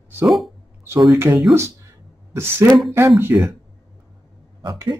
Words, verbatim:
So, so we can use the same m here. Okay.